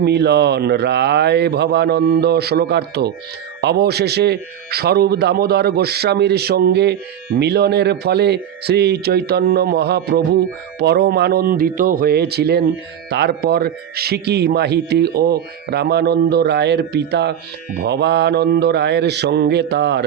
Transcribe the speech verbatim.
মিলন রায় ভবানন্দ শ্লোকার্থ। অবশেষে স্বরূপ দামোদর গোস্বামীর সঙ্গে মিলনের ফলে শ্রী চৈতন্য মহাপ্রভু পরমানন্দিত হয়েছিলেন। তারপর সিকি মাহিতি ও রামানন্দ রায়ের পিতা ভবানন্দ রায়ের সঙ্গে তার